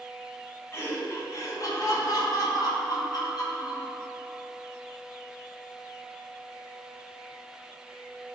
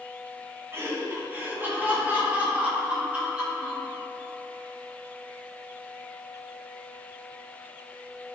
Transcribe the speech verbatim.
(no speech)